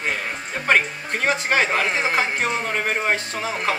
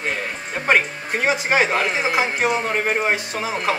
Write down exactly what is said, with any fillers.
やっぱり国は違えどある程度環境のレベルは一緒なのかも